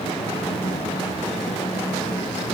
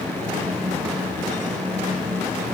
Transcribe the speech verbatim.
(no speech)